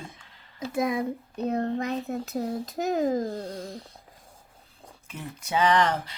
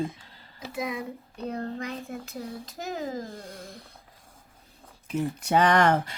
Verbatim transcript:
Then you're right into two. Good job.